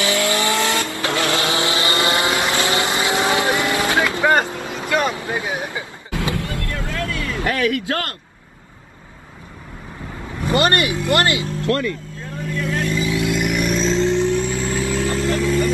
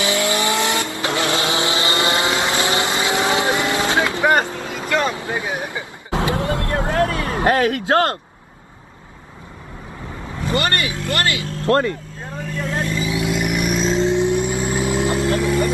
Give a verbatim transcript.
Hey, he jumped. twenty, twenty, twenty.